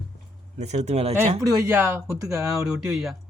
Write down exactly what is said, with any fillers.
இந்த செவுத்து மேலே வச்சா இப்படி வையா, குத்துக்க அப்படி ஒட்டி வையா.